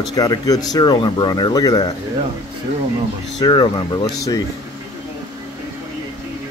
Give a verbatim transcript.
It's got a good serial number on there. Look at that. Yeah, serial number. Serial number. Let's see.